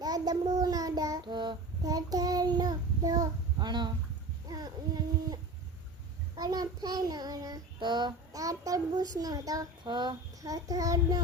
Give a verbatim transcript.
Dadablu nada. Da. Dadalno do. Ana. Ana pena ana. Ta. Tatabus nada. Ta. Tatarno.